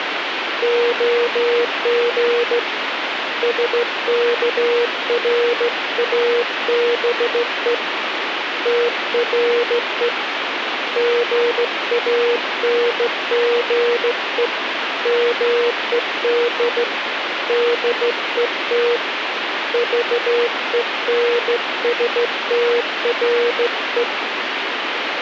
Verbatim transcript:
(no speech)